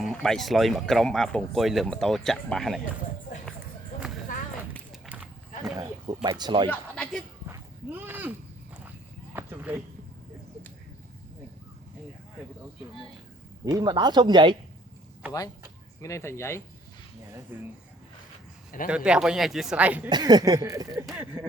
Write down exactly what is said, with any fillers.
bay sloi mà crom à bông coi lượm mà tao chạm ba này bay sloi ý mà đá xong vậy rồi bánh cái này thành giấy tôi teo vào nhà chị slay